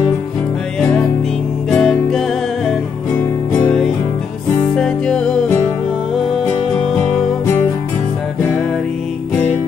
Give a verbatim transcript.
ayah tinggalkan begitu saja.